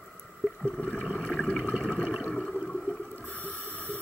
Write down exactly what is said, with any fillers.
(no speech)